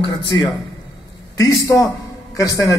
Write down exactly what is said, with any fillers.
demokracija. Tisto, kar ste naredili.